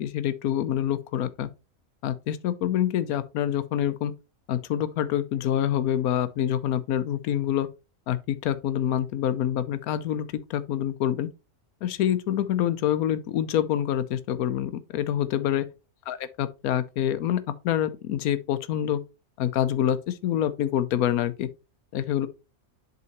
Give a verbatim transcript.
সেটা একটু মানে লক্ষ্য রাখা। আর চেষ্টা করবেন কি যে আপনার যখন এরকম আ ছোটখাটো একটু জয় হবে বা আপনি যখন আপনার রুটিন গুলো আ ঠিকঠাক মতন মানতে পারবেন বা আপনার কাজগুলো ঠিকঠাক মতন করবেন, আ সেই ছোটখাটো জয়গুলো একটু উদযাপন করার চেষ্টা করবেন। এটা হতে পারে আ এক কাপ চা খেয়ে মানে আপনার যে পছন্দ আ কাজগুলো আছে সেগুলো আপনি করতে পারেন আরকি। দেখা গেল